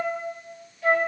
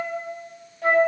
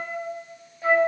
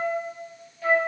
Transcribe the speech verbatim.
(no speech)